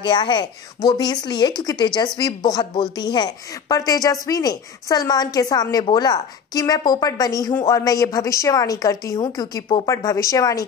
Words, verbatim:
गया है, वो भी इसलिए क्योंकि तेजस्वी बहुत बोलती हैं। पर तेजस्वी ने सलमान के सामने बोला कि मैं पोपट बनी हूं और मैं ये भविष्यवाणी करती हूं, क्योंकि पोपट भविष्यवाणी